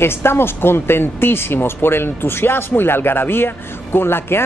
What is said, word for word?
Estamos contentísimos por el entusiasmo y la algarabía con la que han